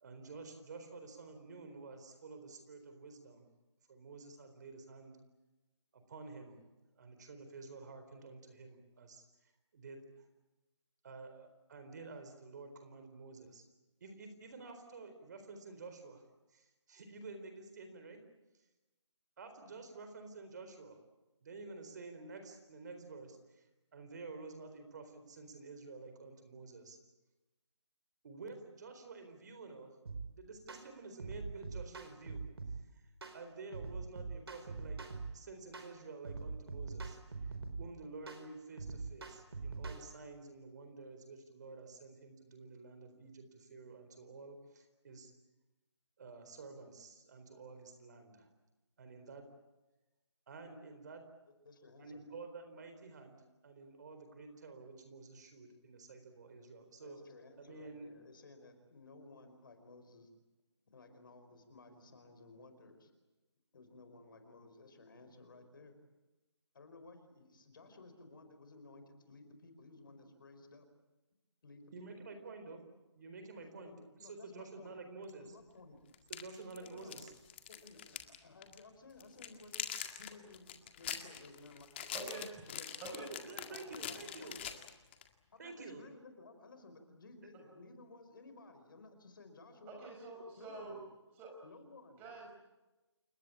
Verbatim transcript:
And Josh, Joshua the son of Nun was full of the spirit of wisdom, for Moses had laid his hand upon him, and the children of Israel hearkened unto him, as did uh, and did as the Lord commanded Moses. If, if, even after referencing Joshua, you're going to make this statement, right? After just referencing Joshua, then you're going to say in the next, in the next verse, and there arose not a prophet since in Israel like unto Moses. With Joshua in view, you know, this, this statement is made with Joshua in view. And there arose not a prophet like since in Israel like unto Moses, whom the Lord knew face to face, in all the signs and the wonders which the Lord has sent him to do in the land of Egypt to Pharaoh and to all his uh, servants and to all his land. And in that, and in that, and in all that mighty hand, and in all the great terror which Moses shewed in the sight of all Israel. So, I mean, they're saying that no one like Moses, like in all his mighty signs and wonders, there was no one like Moses. That's your answer right there. I don't know why you, Joshua is the one that was anointed to lead the people. He was the one that's raised up. You're making my point, though. You're making my point. No, so, so Joshua is not like Moses. So Joshua is not like Moses. I, I'm saying, I'm saying he wasn't, he wasn't, he wasn't like okay. Okay. Thank you. Thank you. Thank you. Listen, listen, but Jesus, neither was anybody. I'm not just saying Joshua. Okay, so, so, so, no one. Guys,